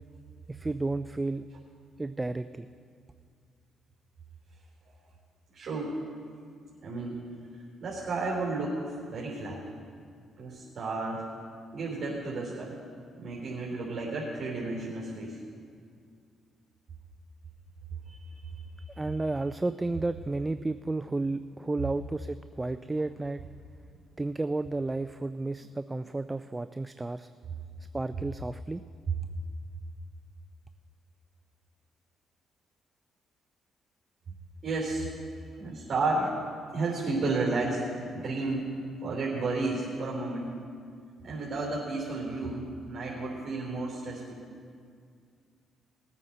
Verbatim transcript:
if we don't feel it directly. True. I mean, the sky would look very flat because stars give depth to the sky, making it look like a three-dimensional space. And I also think that many people who, who love to sit quietly at night think about the life would miss the comfort of watching stars sparkle softly. Yes, a star helps people relax, dream, forget worries for a moment. And without the peaceful view, night would feel more stressful.